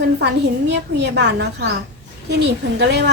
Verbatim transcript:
เพิ่นฝันเห็นเมียพยาบาลเนาะค่ะที่นี่เพิ่นก็เลยว่า